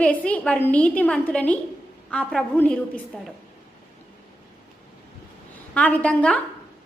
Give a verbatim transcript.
వేసి వారి నీతిమంతులని ఆ ప్రభువు నిరూపిస్తాడు. ఆ విధంగా